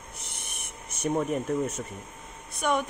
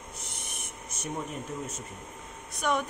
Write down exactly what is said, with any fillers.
西墨店对位视频。So